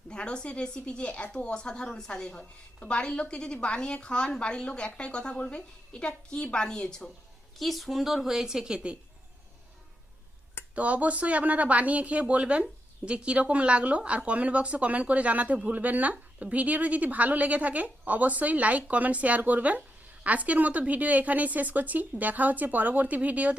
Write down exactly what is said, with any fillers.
ঢ্যাঁড়সের recipe যে এত অসাধারণ স্বাদের হয়। তো বাড়ির লোককে যদি বানিয়ে খাওয়ান, বাড়ির লোক একটাই কথা বলবে, এটা কি বানিয়েছো, কি সুন্দর হয়েছে খেতে। তো অবশ্যই আপনারা বানিয়ে খেয়ে বলবেন যে কীরকম লাগলো, আর কমেন্ট বক্সে কমেন্ট করে জানাতে ভুলবেন না। তো ভিডিওটি যদি ভালো লেগে থাকে অবশ্যই লাইক, কমেন্ট, শেয়ার করবেন। আজকের মতো ভিডিও এখানেই শেষ করছি। দেখা হচ্ছে পরবর্তী ভিডিওতে।